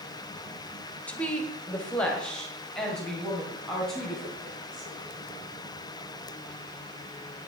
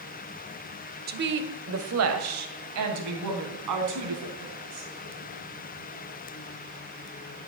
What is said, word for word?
To be the flesh and to be woman are two different things.